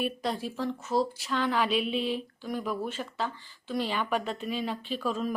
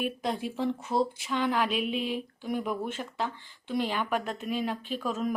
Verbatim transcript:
तरी पण खूप छान आलेली आहे, तुम्ही बघू शकता। तुम्ही या पद्धतीने नक्की करून